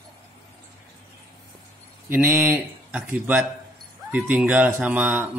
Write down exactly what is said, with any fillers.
Ini akibat ditinggal sama